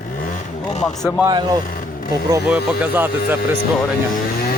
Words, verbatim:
Ну, максимально попробую показати це прискорення.